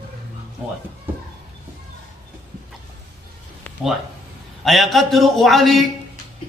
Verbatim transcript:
Ouais. Ouais. Ayakatru Ali